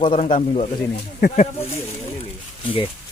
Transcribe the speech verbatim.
kotoran kambing dua ke sini. Oke.